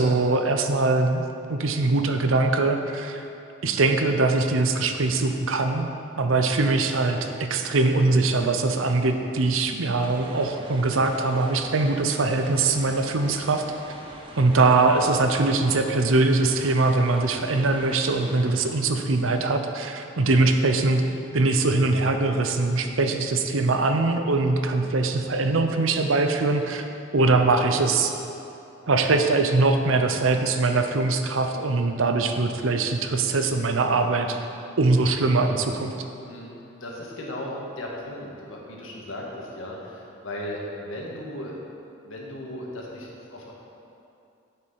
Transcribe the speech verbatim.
So, erstmal wirklich 'n guter Gedanke. Ich denke, dass ich dieses Gespräch suchen kann, aber ich fühle mich halt extrem unsicher, was das angeht. Wie ich ja auch schon gesagt habe, habe ich kein gutes Verhältnis zu meiner Führungskraft. Und da ist es natürlich 'n sehr persönliches Thema, wenn man sich verändern möchte und 'ne gewisse Unzufriedenheit hat. Und dementsprechend bin ich so hin und her gerissen. Spreche ich das Thema an und kann vielleicht 'ne Veränderung für mich herbeiführen oder mache ich es verschlechtere ich noch mehr das Verhältnis zu meiner Führungskraft und dadurch wird vielleicht die Tristesse meiner Arbeit umso schlimmer in Zukunft. Mhm, das ist genau der Punkt, wa wie du schon sagtest, ja, weil wenn du wenn du das nicht auf